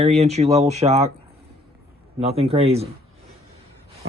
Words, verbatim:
Very entry level shock, nothing crazy.